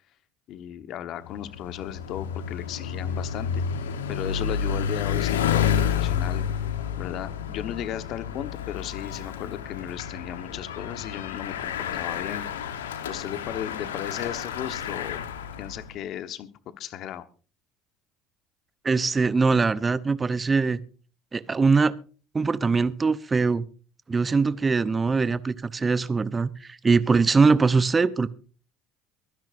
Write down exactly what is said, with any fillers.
y hablaba con los profesores y todo porque le exigían bastante, pero eso lo ayudó al día de hoy siendo profesional, ¿verdad? Yo no llegué hasta el punto, pero sí, sí me acuerdo que me restringía muchas cosas y yo no me comportaba bien. ¿A usted le, pare- le parece esto justo o piensa que es un poco exagerado? Este, no, la verdad me parece eh, una- un comportamiento feo. Yo siento que no debería aplicarse eso, ¿verdad? Y por dicho no le pasó a usted,